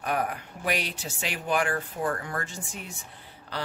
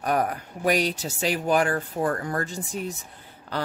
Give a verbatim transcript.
uh, way to save water for emergencies.